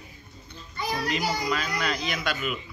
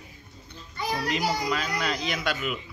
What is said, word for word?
Kombi mau kemana? Iya, ntar dulu.